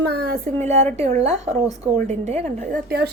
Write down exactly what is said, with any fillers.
similarity ഉള്ള rose ഗോൾഡിൻ്റെ കണ്ടോ, ഇത് അത്യാവശ്യം